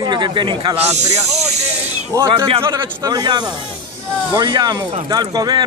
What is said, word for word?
che viene in Calabria. Oh, attenzione che ci stanno vogliamo, vogliamo dal governo